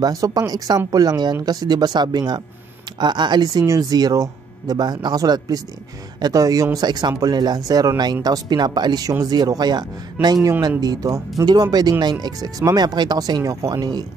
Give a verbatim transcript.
Diba? So, pang example lang yan. Kasi, diba sabi nga, uh, aalisin yung zero. Diba? Nakasulat, please. Ito, yung sa example nila, zero, nine. Tapos, pinapaalis yung zero. Kaya, nine yung nandito. Hindi naman pwedeng nine x x. Mamaya, pakita ko sa inyo kung ano yung